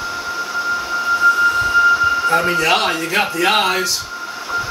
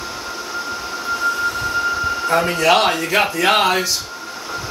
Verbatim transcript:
I mean, yeah, you got the eyes.